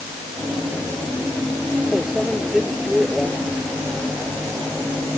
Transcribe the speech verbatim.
Oh, seven fifty-three. Wow.